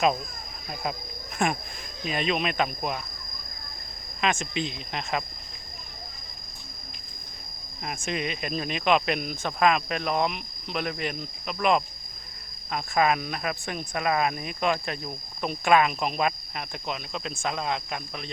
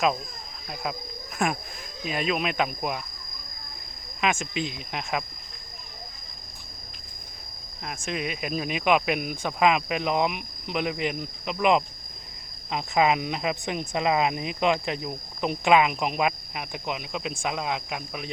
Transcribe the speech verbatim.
เก่านะครับมีอายุไม่ต่ำกว่าห้าสิบปีนะครับซึ่งเห็นอยู่นี้ก็เป็นสภาพแวดล้อมบริเวณรอบๆอาคารนะครับซึ่งศาลานี้ก็จะอยู่ตรงกลางของวัดแต่ก่อนก็เป็นศาลาการประเรียน